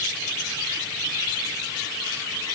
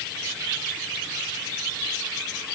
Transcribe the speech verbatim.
(no speech)